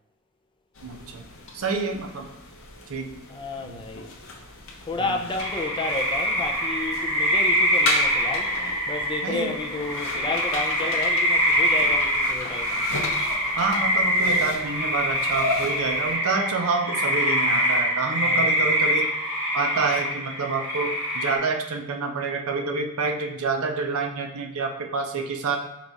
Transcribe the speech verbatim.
सही है, मतलब ठीक। हाँ भाई, थोड़ा अप डाउन तो होता रहता है, बाकी कुछ मेजर इशू तो नहीं है फिलहाल, बस देख रहे हैं अभी तो फिलहाल तो डाउन चल रहा है, लेकिन हो जाएगा थोड़ा टाइम। हाँ मतलब वो एक आध महीने बाद अच्छा हो ही जाएगा। उतार चढ़ाव तो सभी दिन में आता रहता है, हम लोग कभी कभी कभी आता है कि मतलब आपको ज़्यादा एक्सटेंड करना पड़ेगा, कभी कभी पैक्ड ज़्यादा डेडलाइन रहती है कि आपके पास एक ही साथ